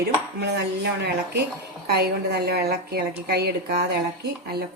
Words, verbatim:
നമ്മൾ നല്ലോണം ഇളക്കി കൈ കൊണ്ട് നല്ല ഇളക്കി ഇളക്കി കൈ എടുക്കാതെ ഇളക്കി നല്ല